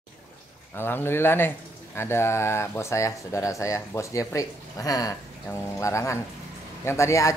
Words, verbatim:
Alhamdulillah nih, ada bos saya, saudara saya, bos Jeffrey, nah, yang larangan. Yang tadinya